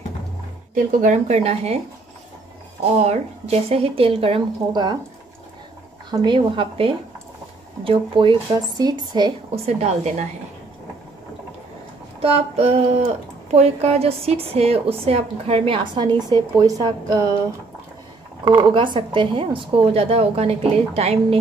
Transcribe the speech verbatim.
तेल को गरम करना है और जैसे ही तेल गरम होगा हमें वहाँ पे जो पोई का सीड्स है उसे डाल देना है। तो आप पोई का जो सीड्स है उससे आप घर में आसानी से पोई साग को उगा सकते हैं। उसको ज़्यादा उगाने के लिए टाइम नहीं